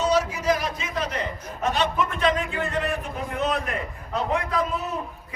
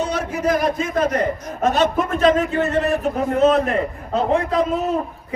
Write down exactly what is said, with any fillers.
Marquinhos, a Tita, a Cupid Jamaica, a Cupid, a Cupid,